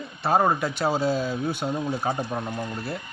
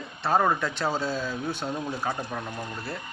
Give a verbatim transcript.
தாரோட touch ஆகிற வியூஸை வந்து உங்களுக்கு காட்ட போகிறோம் நம்ம உங்களுக்கு.